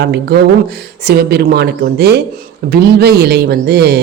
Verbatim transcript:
மிகவும் சிவபெருமானுக்கு வந்து வில்வ இலை வந்து